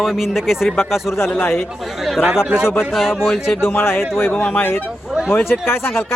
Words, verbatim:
मिंद केसरी बकासूर झालेला आहे. तर आज आपल्यासोबत मोहिल शेठ धुमाळ आहेत, वैभव मामा आहेत. मोहिल शेठ काय सांगाल?